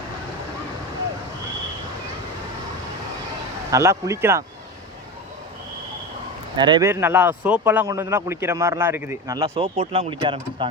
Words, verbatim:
நல்லா குளிக்கலாம். நிறைய பேர் நல்லா சோப்பெல்லாம் கொண்டு வந்துலாம் குளிக்கிற மாதிரிலாம் இருக்குது. நல்லா சோப் போட்டுலாம் குளிக்க ஆரம்பிச்சிட்டாங்க.